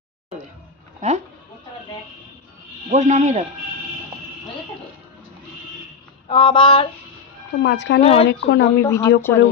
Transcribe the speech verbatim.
হ্যাঁ বস নামিয়ে রাখ আবার তো মাঝখানে অনেকক্ষণ আমি ভিডিও করে